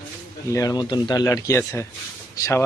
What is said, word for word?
Layer মতন তার লাড়কি আছে।